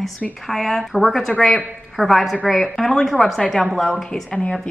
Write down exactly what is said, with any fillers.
My sweet Kaya. Her workouts are great. Her vibes are great. I'm gonna link her website down below in case any of you